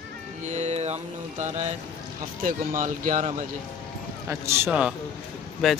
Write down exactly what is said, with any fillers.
ये हमने उतारा है हफ्ते को माल ग्यारह बजे। अच्छा, बेहतर।